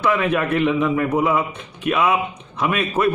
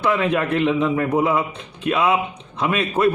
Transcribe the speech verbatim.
ने जाके लंदन में बोला कि आप हमें कोई